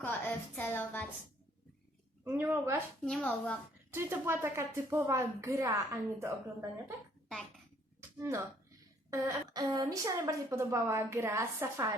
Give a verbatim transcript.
wcelować. Nie mogłaś? Nie mogłam. Czyli to była taka typowa gra, a nie do oglądania, tak? Tak. No. E, e, mi się najbardziej podobała gra Safari.